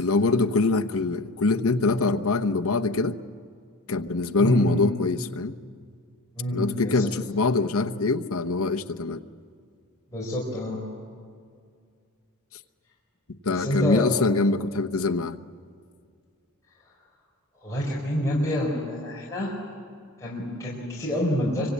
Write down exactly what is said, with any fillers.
اللي هو برضه كل كل كل اتنين تلاتة أربعة جنب بعض كده، كان بالنسبة لهم موضوع كويس، فاهم؟ اللي هو انتوا كده كده بس بتشوفوا بعض ومش عارف ايه، فاللي هو قشطة تمام. بالظبط اه. انت بس انت كان مين أصلا جنبك وبتحب تنزل معاه؟ والله كان مين جنبي؟ احنا كان كان كتير قوي من المدرسه